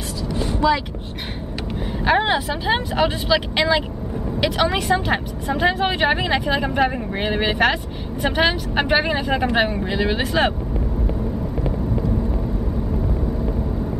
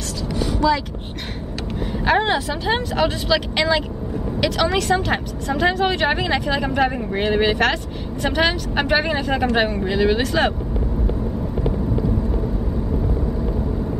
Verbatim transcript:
like, I don't know, sometimes I'll just like, and like, it's only sometimes. Sometimes I'll be driving and I feel like I'm driving really, really fast. And sometimes I'm driving and I feel like I'm driving really, really slow.